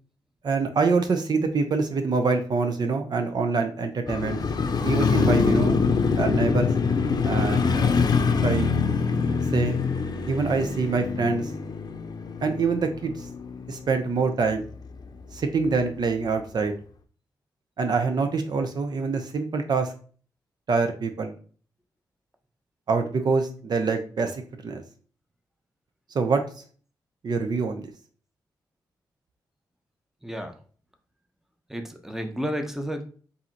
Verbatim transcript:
And I also see the peoples with mobile phones, you know and online entertainments used by, you know uh, neighbors. And if I say, even I see my friends and even the kids spend more time sitting than playing outside. And I have noticed also even the simple tasks tire people out because they lack basic fitness. So what's your view on this? Yeah, it's regular exercise